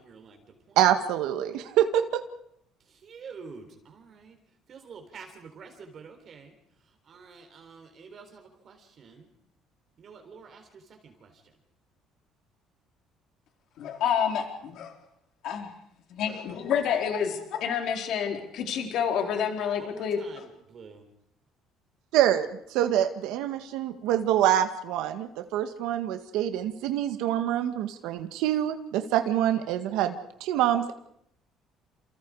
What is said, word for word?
Your leg to pull. Absolutely. Cute. All right. Feels a little passive aggressive, but okay. All right. Um, anybody else have a question? You know what, Laura, ask your second question. Um, uh, remember that it was intermission. Could she go over them really quickly? Blue. Sure. So the, the intermission was the last one. The first one was stayed in Sydney's dorm room from Scream two. The second one is I've had two moms